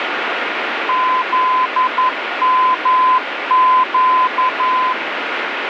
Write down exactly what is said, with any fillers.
(no speech)